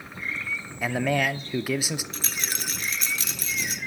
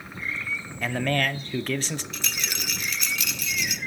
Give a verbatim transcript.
And the man who gives himself